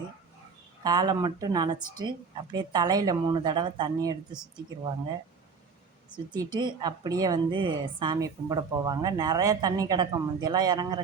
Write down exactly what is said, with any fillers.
காலை மட்டும் நனைச்சிட்டு அப்படியே தலையில் மூணு தடவை தண்ணி எடுத்து சுற்றிக்கிடுவாங்க. சுற்றிட்டு அப்படியே வந்து சாமி கும்பிட போவாங்க. நிறைய தண்ணி கிடக்கும். முந்தியெல்லாம் இறங்குற